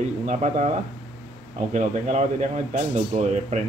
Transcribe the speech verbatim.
una patada, aunque no tenga la batería conectada, el neutro debe prender.